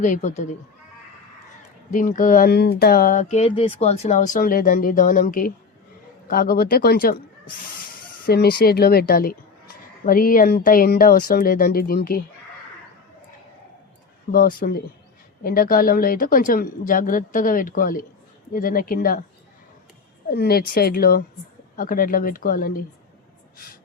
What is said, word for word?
అయిపోతుంది. దీనికి అంత కేర్ తీసుకోవాల్సిన అవసరం లేదండి దవనంకి. కాకపోతే కొంచెం సెమీ షేడ్లో పెట్టాలి. మరి అంత ఎండ అవసరం లేదండి దీనికి, బాగుంది. ఎండాకాలంలో అయితే కొంచెం జాగ్రత్తగా పెట్టుకోవాలి. ఏదైనా కింద నెట్ సైడ్లో అక్కడ అట్లా పెట్టుకోవాలండి.